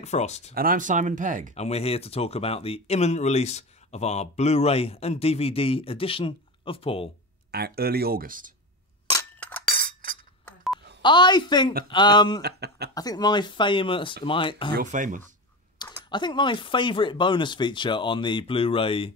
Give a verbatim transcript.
Frost. And I'm Simon Pegg. And we're here to talk about the imminent release of our Blu-ray and D V D edition of Paul. Out early August. I think, um, I think my famous, my... Uh, You're famous. I think my favourite bonus feature on the Blu-ray